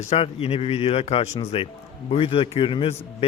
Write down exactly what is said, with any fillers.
Arkadaşlar yeni bir videoyla karşınızdayım. Bu videodaki ürünümüz